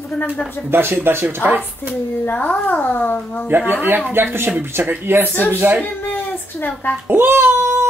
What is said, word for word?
Wyglądam dobrze. Da się, da się, czekaj. Stylowo. Ja, ja, jak, jak tu się wybić? Czekaj, jeszcze bliżej. Skrzydełka.